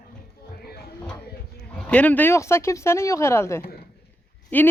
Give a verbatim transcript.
Benim de yoksa kimsenin yok herhalde. İn